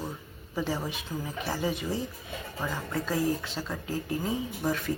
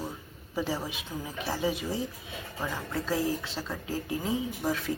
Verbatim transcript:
બધા વસ્તુને ખ્યાલ જ હોય, પણ આપણે કંઈ એક સકટ ટેટીની બરફી